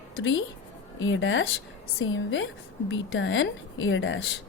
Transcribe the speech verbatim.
three a dash, same way beta n a dash.